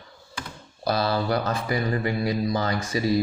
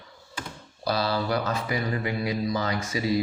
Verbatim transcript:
Uh, well, I've been living in my city